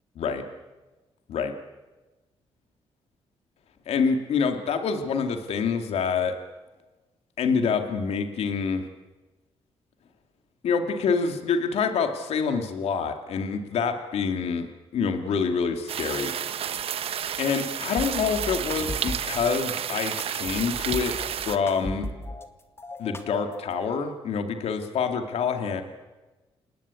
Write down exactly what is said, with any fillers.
Right. Right. And, you know, that was one of the things that ended up making you know, because you're, you're talking about Salem's Lot and that being, you know, really, really scary. And I don't know if it was because I came to it from the Dark Tower, you know, because Father Callahan